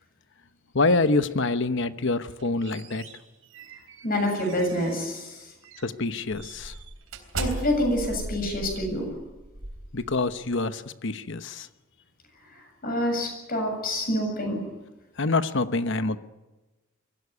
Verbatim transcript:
Why are you smiling at your phone like that? None of your business. Suspicious. Everything is suspicious to you. Because you are suspicious. Uh, stop snooping. I'm not snooping, I'm